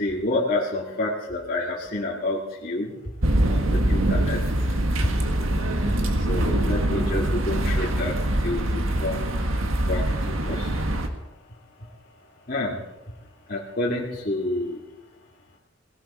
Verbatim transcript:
Say, what are some facts that I have seen about you on the internet? So let me just go through that till we come back to us. Now, according to